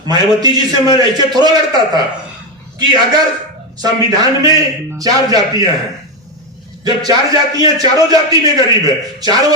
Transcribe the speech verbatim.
मायावती जी से मैं ऐसे थोड़ा लड़ता था कि अगर संविधान में चार जातियां हैं, जब चार जातियां चारों जाति में गरीब है, चारों